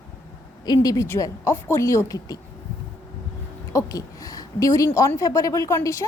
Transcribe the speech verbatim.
individual of Coleochaete. Okay, during unfavorable condition